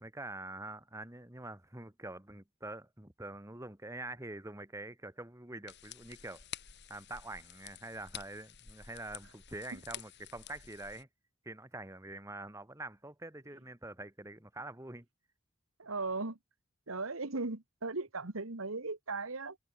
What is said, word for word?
Với cả à, nhưng, nhưng mà kiểu từng tớ, tớ dùng cái a i thì dùng mấy cái kiểu trông vui được, ví dụ như kiểu à, tạo ảnh hay là hay là phục chế ảnh theo một cái phong cách gì đấy thì nó chả ảnh hưởng gì mà nó vẫn làm tốt phết đấy chứ, nên tớ thấy cái đấy nó khá là vui. Ờ, đấy. Tớ thì cảm thấy mấy cái á